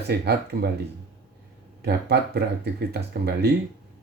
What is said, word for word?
sehat kembali, dapat beraktivitas kembali,